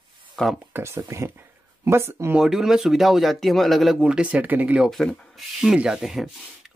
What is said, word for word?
काम कर सकते हैं। बस मॉड्यूल में सुविधा हो जाती है, हमें अलग अलग वोल्टेज सेट करने के लिए ऑप्शन मिल जाते हैं।